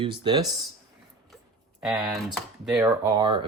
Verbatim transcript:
use this, and there are